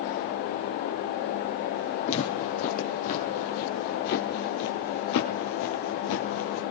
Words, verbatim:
(no speech)